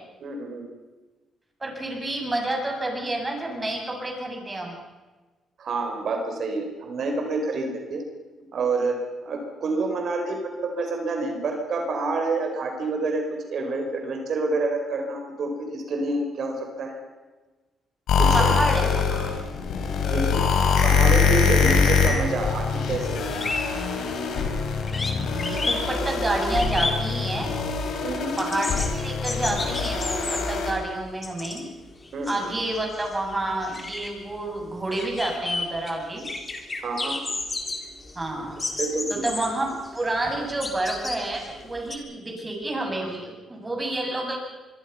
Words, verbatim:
पर फिर भी मजा तो तभी है ना जब नए कपड़े खरीदे हम। हाँ बात तो सही है, हम नए कपड़े खरीद लेंगे। और अ, कुल्लू मनाली मतलब मैं समझा नहीं, बर्फ का पहाड़ है या घाटी वगैरह, कुछ एडवे, एडवेंचर वगैरह अगर करना हो तो फिर इसके लिए क्या हो सकता है? पहाड़ है। बिल्कुल, पहाड़ों के एडवेंचर का मजा आती कैसे? ऊपर तक गाड़ियां जाती ही हैं, पहाड़ से भी लेकर जाती हैं ऊपर तक गाड़ियों में हमें। हम्म, आगे मतलब वहाँ ये वो घोड़े भी जाते हैं उधर आगे। हाँ हाँ, हाँ, फिर तो तो तब वहाँ पुरानी जो बर्फ है वही दिखेगी हमें भी, वो भी येलो